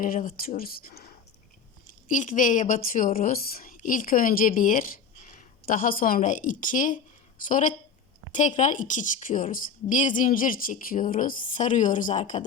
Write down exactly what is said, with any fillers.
batıyoruz. İlk V'ye batıyoruz. İlk önce bir, daha sonra iki, sonra tekrar iki çıkıyoruz. Bir zincir çekiyoruz, sarıyoruz arkadaşlar.